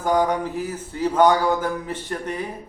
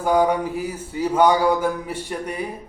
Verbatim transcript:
సారం హి శ్రీభాగవతం విశ్యతే